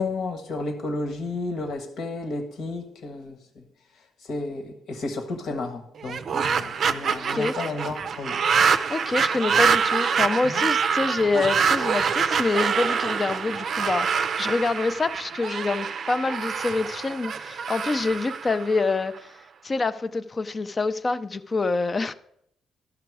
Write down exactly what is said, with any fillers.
sur l'écologie, le respect, l'éthique, euh, c'est, c'est... et c'est surtout très marrant. Donc, okay. Ok, je connais pas du tout. Enfin, moi aussi, tu sais, j'ai, euh, j'ai Netflix, mais j'ai pas du tout regardé. Du coup, bah, je regarderai ça puisque je regarde pas mal de séries et de films. En plus, j'ai vu que t'avais, euh, tu sais, la photo de profil South Park. Du coup, euh,